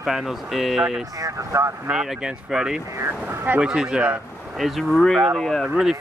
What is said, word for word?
Finals is Nate against Freddie, which is a is really a really